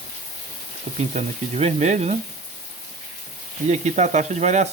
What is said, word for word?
Estou pintando aqui de vermelho, né? E aqui está a taxa de variação.